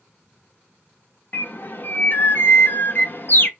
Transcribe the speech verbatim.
(no speech)